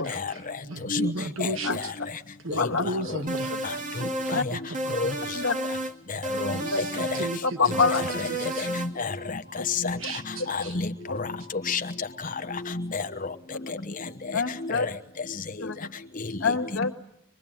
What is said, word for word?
Eretoso endere libaruba adubaya rozada berombekere inderedede erekasada aliprato shatakara berombekediende rendezeda ilidi